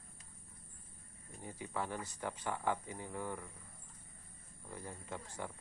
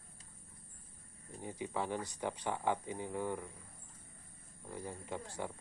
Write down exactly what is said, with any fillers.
Ini dipanen setiap saat ini lur. Kalau yang udah besar